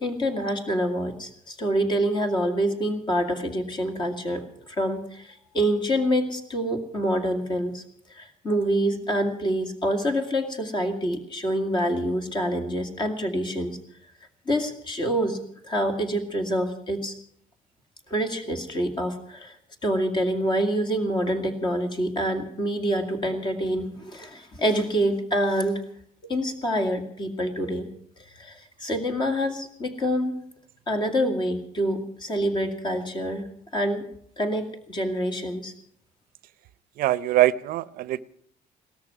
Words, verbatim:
International awards. Storytelling has always been part of Egyptian culture, from ancient myths to modern films. Movies and plays also reflect society, showing values, challenges, and traditions. This shows how Egypt preserves its rich history of storytelling while using modern technology and media to entertain, educate, and inspire people today. Cinema has become another way to celebrate culture and connect generations. Yeah, you're right. No, and it